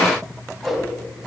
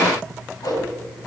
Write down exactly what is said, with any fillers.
(no speech)